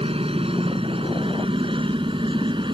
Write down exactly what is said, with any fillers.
(no speech)